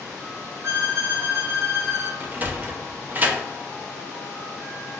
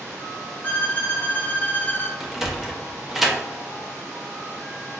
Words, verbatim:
(no speech)